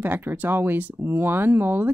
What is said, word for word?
factor. It's always one mole of the